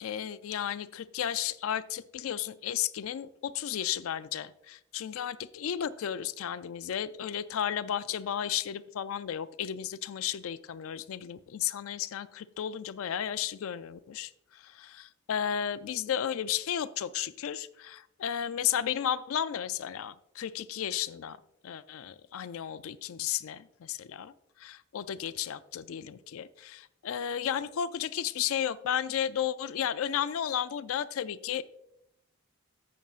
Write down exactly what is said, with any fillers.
Eee, yani kırk yaş artık biliyorsun eskinin otuz yaşı bence. Çünkü artık iyi bakıyoruz kendimize. Öyle tarla, bahçe, bağ işleri falan da yok. Elimizde çamaşır da yıkamıyoruz. Ne bileyim insanlar eskiden kırkta olunca bayağı yaşlı görünürmüş. Ee, bizde öyle bir şey yok çok şükür. Ee, mesela benim ablam da mesela kırk iki yaşında e, anne oldu ikincisine mesela. O da geç yaptı diyelim ki. Ee, yani korkacak hiçbir şey yok. Bence doğru yani önemli olan burada tabii ki